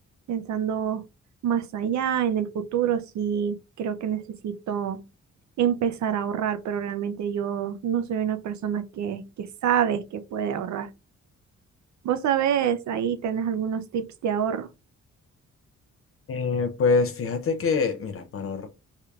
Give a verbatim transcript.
Pensando más allá en el futuro, sí creo que necesito empezar a ahorrar, pero realmente yo no soy una persona que, que sabe que puede ahorrar. Vos sabés, ahí tenés algunos tips de ahorro. Eh, pues fíjate que, mira, para ahorrar.